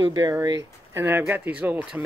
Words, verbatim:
blueberry, and then I've got these little tomatoes.